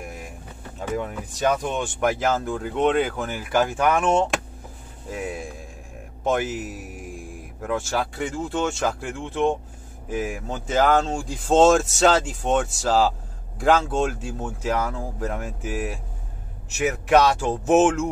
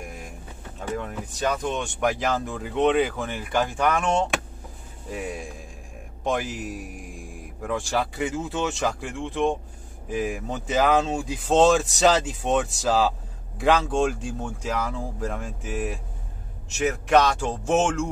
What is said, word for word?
avevano iniziato sbagliando un rigore con il capitano, e poi però ci ha creduto, ci ha creduto e Monteanu di forza, di forza, gran gol di Monteanu, veramente cercato, voluto.